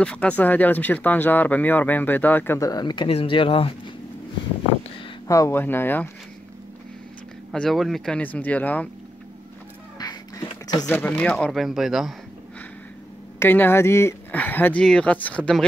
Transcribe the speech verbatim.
الفقاصه هذه غتمشي لطنجة أربعمية وربعين بيضه. كان الميكانيزم ديالها ها هو هنايا، هذا هو الميكانيزم ديالها، كتهز أربعمية وربعين بيضه. كاينه هذه هذه غتخدم غير